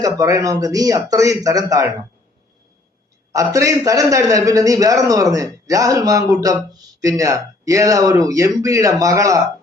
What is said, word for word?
പറയണമെങ്കിൽ നീ അത്രയും തരം താഴണം. അത്രയും തരം താഴ്ന്നാൽ പിന്നെ നീ വേറെന്ന് പറഞ്ഞ് രാഹുൽ മാങ്കൂട്ടം പിന്നെ ഏതാ ഒരു എം പിയുടെ മകള